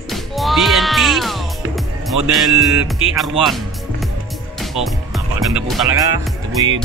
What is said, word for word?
Wow. D N T model K R one. Oh, napakaganda po talaga. Ito